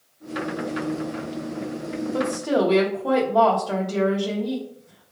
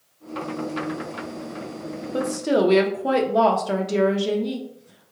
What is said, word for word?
But still we have quite lost our dear Eugénie.